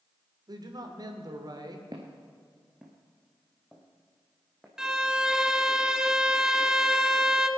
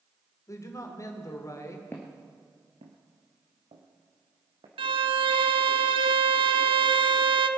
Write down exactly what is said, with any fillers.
They do not mend the right.